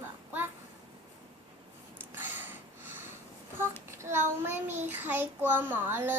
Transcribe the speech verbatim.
บอกว่าพวกเราไม่มีใครกลัวหมอเลย